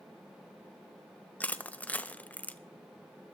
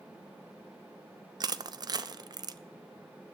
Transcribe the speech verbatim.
(no speech)